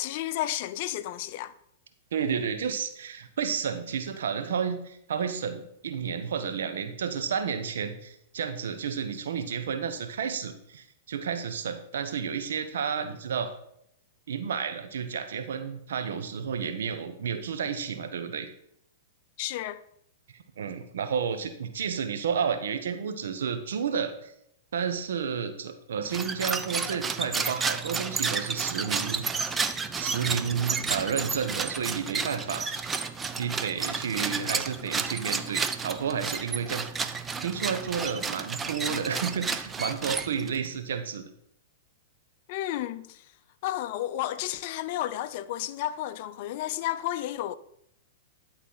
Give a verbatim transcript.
其实是在省这些东西呀。对对对，就是会省。其实可能他会他会省一年或者两年，甚至三年前这样子，就是你从你结婚那时开始就开始省。但是有一些他你知道，你买了就假结婚，他有时候也没有没有住在一起嘛，对不对？是。嗯，然后你即使你说哦，有一间屋子是租的，但是这呃新加坡这块的话，很多东西都是实名实名啊认证的，所以你没办法，你得去还是得去面对。好多还是因为这样，听说多了蛮多的，蛮多对类似这样子的。嗯，哦，我我之前还没有了解过新加坡的状况，原来新加坡也有